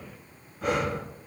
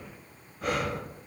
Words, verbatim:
(no speech)